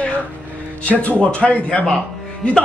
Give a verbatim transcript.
先凑合穿一天吧。你大